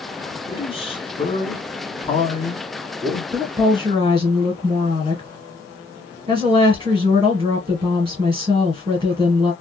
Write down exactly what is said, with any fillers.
Skirt on. Close your eyes and look moronic. As a last resort, I'll drop the bombs myself rather than let